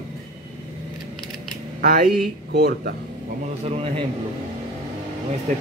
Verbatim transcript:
ahí corta. Vamos a hacer un ejemplo con este